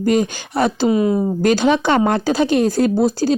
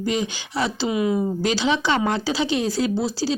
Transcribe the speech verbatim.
বে তুম বেধড়ক মারতে থাকে সেই বস্তিতে